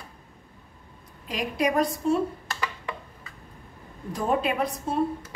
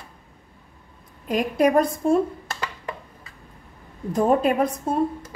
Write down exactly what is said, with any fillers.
एक टेबलस्पून, दो टेबलस्पून,